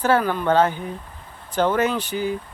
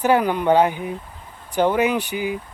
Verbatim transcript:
दुसरा नंबर आहे चौऱ्याऐंशी